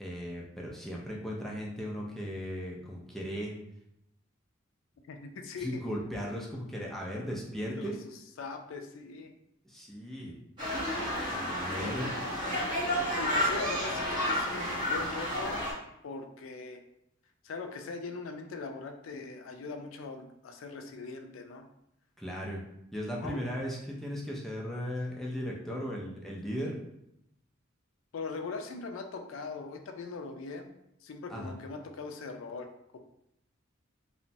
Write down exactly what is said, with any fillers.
eh, pero siempre encuentra gente uno que como quiere Sí, golpearlos, como quiere, a ver, que despierte. los sape, sí. Sí, a ver, Demasiado, sí, sí. Y es bueno porque, sea lo que sea, ya en un ambiente laboral te ayuda mucho a ser resiliente, ¿no? claro. ¿Y es la primera No, vez que tienes que ser eh, el director o el, el líder? por lo regular siempre me ha tocado, ahorita viéndolo bien, siempre como que Ajá. me ha tocado ese rol.